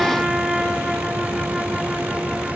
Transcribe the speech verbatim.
(no speech)